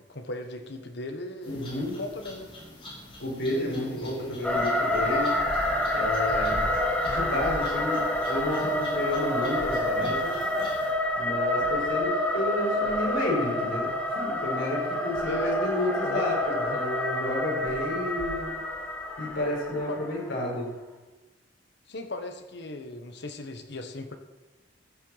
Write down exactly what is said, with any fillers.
companheiro de equipe dele, uhum. muito bom também. O Pedro é muito bom, também é muito bem. No caso, assim, eu não estou chegando muito também, mas estou sendo pelo menos menino bem, entendeu? Tomara que consiga mais minutos lá, porque joga bem e parece que não é aproveitado. Sim, parece que, não sei se ele ia sempre